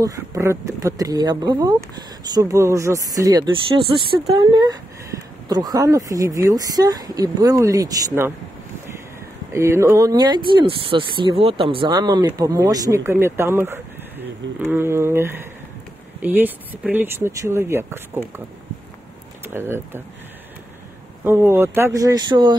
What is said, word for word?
потребовал, чтобы уже следующее заседание Труханов явился и был лично. И, ну, он не один, со, с его там замами, помощниками, mm-hmm. там их mm-hmm. есть прилично человек, сколько это. Вот, также еще